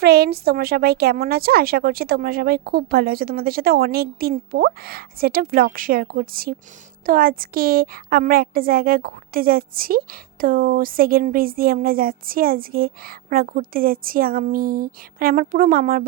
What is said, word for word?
Friends, তোমরা সবাই কেমন আছো? আশা করছি তোমরা সবাই খুব ভালো আছো। তোমাদের সাথে অনেক দিন পর সেটা ব্লগ শেয়ার করছি। তো আজকে আমরা একটা জায়গায় ঘুরতে যাচ্ছি। তো সেকেন্ড ব্রিজ দিয়ে আমরা যাচ্ছি। আজকে আমরা ঘুরতে যাচ্ছি আমি মানে আমার পুরো মামার